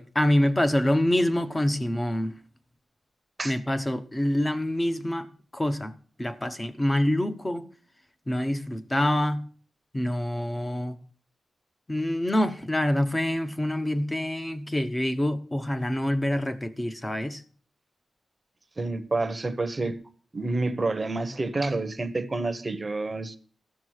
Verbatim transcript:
A mí me pasó lo mismo con Simón. Me pasó la misma cosa. La pasé maluco, no disfrutaba, no. No, la verdad fue, fue un ambiente que yo digo, ojalá no volver a repetir, ¿sabes? Sí, parce, pues sí, mi problema es que, claro, es gente con las que yo